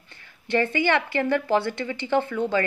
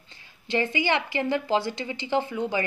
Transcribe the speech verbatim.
जैसे ही आपके अंदर पॉजिटिविटी का फ्लो बढ़े